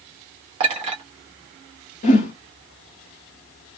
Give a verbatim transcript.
(no speech)